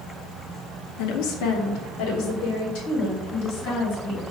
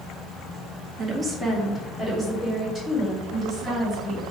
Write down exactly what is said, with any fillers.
And it was spent that it was very too late in disguise here.